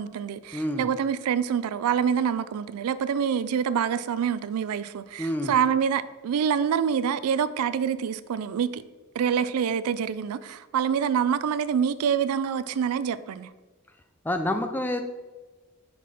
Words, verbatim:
ఉంటుంది. హ్మ్. లేకపోతే మీ ఫ్రెండ్స్ ఉంటారు. వాళ్ళ మీద నమ్మకం ఉంటుంది. లేకపోతే మీ జీవిత భాగస్వామి ఉంటది. మీ వైఫ్. సో, హ్మ్. ఆమె మీద వీళ్ళందరి మీద ఏదో ఒక కేటగిరీ తీసుకొని మీకు రియల్ లైఫ్‌లో ఏదైతే జరిగిందో వాళ్ళ మీద నమ్మకం అనేది మీకే విధంగా వచ్చిందనేది జెప్పండి? ఆ! నమ్మకం ఏ